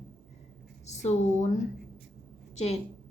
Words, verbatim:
ศูนย์ เจ็ด